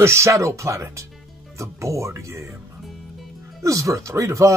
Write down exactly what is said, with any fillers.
The Shadow Planet, the board game. This is for three to five.